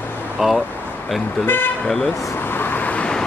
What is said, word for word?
our Endellish Palace.